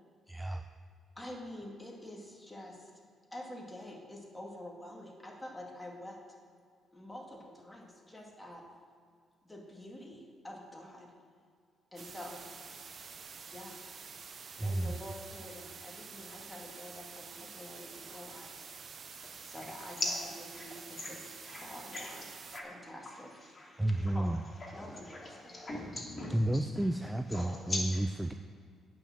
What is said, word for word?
Yeah. I mean, it is just every day is overwhelming. I felt like I wept multiple times just at the beauty of God. And so, yeah, and the Lord did everything I try to build up with my glory in my life. So that I can have this call, fantastic. Mm-hmm. Oh, and those things happen when we forget.